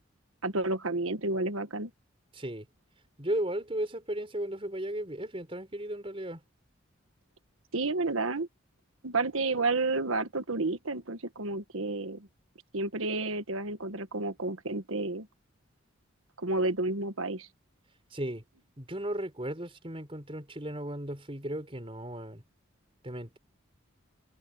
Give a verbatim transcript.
a tu alojamiento, igual es bacán. Sí. Yo igual tuve esa experiencia cuando fui para allá, que es bien es bien tranquilito en realidad. Sí, es verdad. Aparte, igual va harto turista, entonces como que siempre te vas a encontrar como con gente como de tu mismo país. Sí. Yo no recuerdo si me encontré un chileno cuando fui, creo que no, weón. Te mentí.